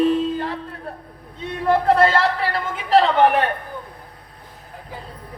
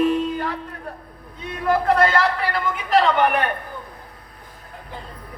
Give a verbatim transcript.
ಈ ಲೋಕದ ಯಾತ್ರೆಯನ್ನು ಮುಗಿತಾರ ಬಾಲೆ